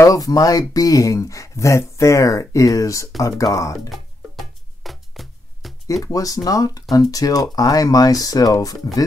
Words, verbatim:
of my being that there is a God. It was not until I myself visited